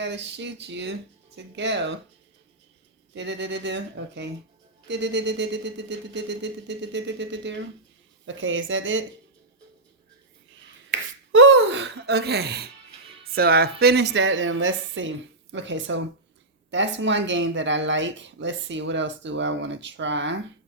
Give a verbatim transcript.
gotta shoot you to go. Okay. Okay, is that it? Whew. Okay. So I finished that, and let's see. Okay, so that's one game that I like. Let's see, what else do I want to try?